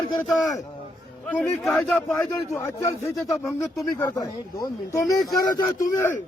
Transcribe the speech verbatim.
करताय तुम्ही कायदा पायदळी आचारसंहितेचा भंग तुम्ही करताय तुम्ही करत आहे तुम्ही